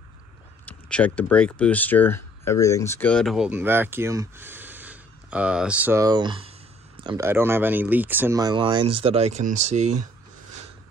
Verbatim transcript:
Check the brake booster. Everything's good, holding vacuum. Uh, so I'm, I don't have any leaks in my lines that I can see.